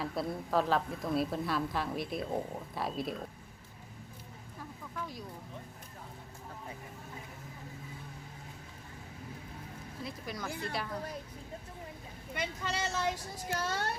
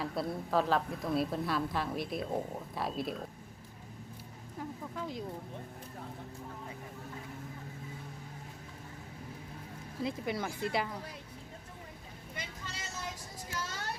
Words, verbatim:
เพิ่นตอนรับอยู่ตรงนี้เพิ่นห้ามทางวิดีโอถ่ายวิดีโอเขาเข้าอยู่นี่จะเป็นมักซิดาเป็นคาเลไลซ์สกาย